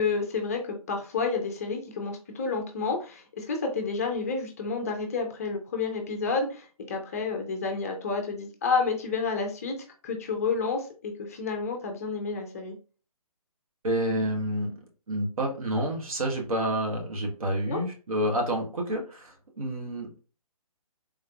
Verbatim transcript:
Heu, c'est vrai que parfois il y a des séries qui commencent plutôt lentement. Est-ce que ça t'est déjà arrivé justement d'arrêter après le premier épisode et qu'après, heu, des amis à toi te disent: «Ah mais tu verras la suite», que tu relances et que finalement tu as bien aimé la série? Hem, mmh, pas non, ça j'ai pas j'ai pas Non? eu. Heu, attends, quoique, mmh